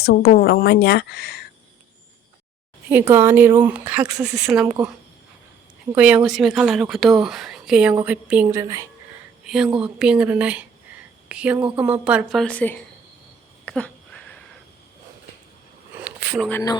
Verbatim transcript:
Sumbung rongmanya. Igo ani room khaksa sesenam ko. Igo yang sime color ko to. Ke yang ko pink renai. Yang ko pink renai. Ke yang ko ma purple se. Ka. Fulungan no.